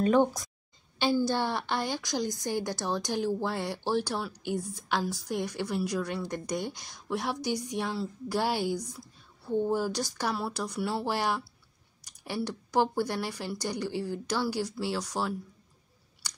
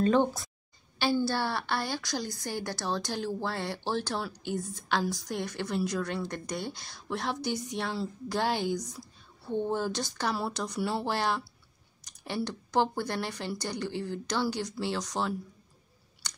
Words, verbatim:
looks. And uh, I actually said that I'll tell you why Old Town is unsafe even during the day. We have these young guys who will just come out of nowhere and pop with a knife and tell you, if you don't give me your phone,